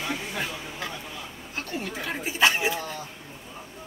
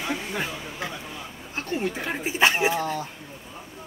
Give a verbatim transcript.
過去も行って借りてきた。